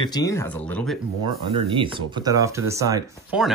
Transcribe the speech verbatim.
fifteen has a little bit more underneath, so we'll put that off to the side for now.